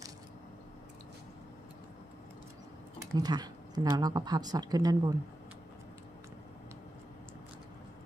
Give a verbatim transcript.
นี่ค่ะเสร็จแล้วเราก็พับสอดขึ้นด้านบน